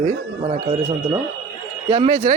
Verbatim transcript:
మన కదిరి సంతలో అమ్మేసిరా